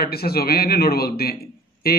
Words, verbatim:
Vertices हो गए, इन्हें नोड बोलते हैं। ए